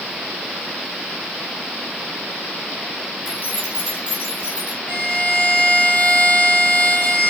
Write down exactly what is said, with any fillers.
(no speech)